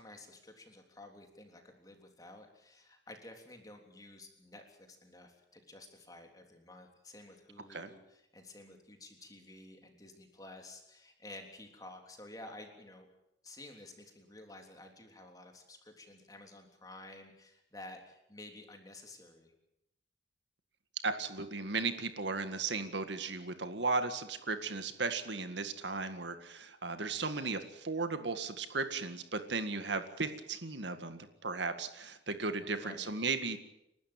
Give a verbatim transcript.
My subscriptions are probably things I could live without. I definitely don't use Netflix enough to justify it every month. Same with Okay. Hulu and same with YouTube T V and Disney Plus and Peacock. So yeah, I you know, seeing this makes me realize that I do have a lot of subscriptions, Amazon Prime, that may be unnecessary. Absolutely. Many people are in the same boat as you with a lot of subscription, especially in this time where uh, there's so many affordable subscriptions, but then you have fifteen of them perhaps that go to different. So Right. maybe